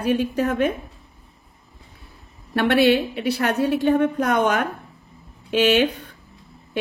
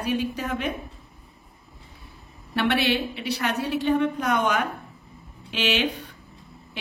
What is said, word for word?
সাজিয়ে লিখতে হবে। নাম্বার এ, এটি সাজিয়ে লিখলে হবে ফ্লাওয়ার, এফ